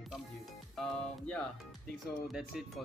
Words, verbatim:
come to you. Um, yeah, I think so. That's it for